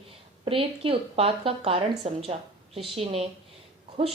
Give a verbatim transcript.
प्रेत के उत्पात का कारण समझा। ऋषि ने खुश